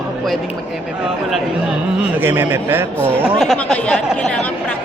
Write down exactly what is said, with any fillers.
Ako pwedeng mag-M M F F. Uh, wala din. Mm, nag-M M F F? Oo. Pero yung mga yan, kailangan practice.